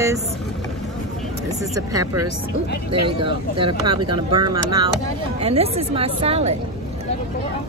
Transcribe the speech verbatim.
This, this is the peppers. Ooh, there you go. That are probably gonna burn my mouth. And this is my salad.